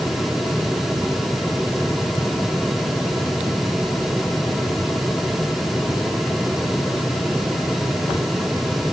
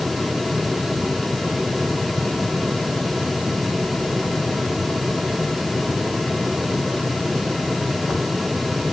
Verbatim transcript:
(no speech)